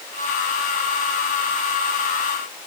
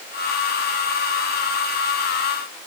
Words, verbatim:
(no speech)